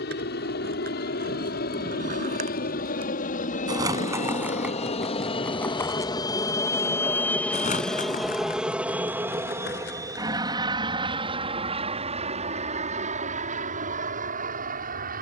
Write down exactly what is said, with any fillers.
(no speech)